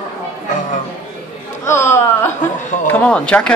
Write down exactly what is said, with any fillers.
Uh, oh. Come on, Jacko.